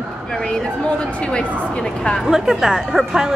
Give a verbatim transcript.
Marie, there's more than two ways to skin a cat. Look at that. Her pilot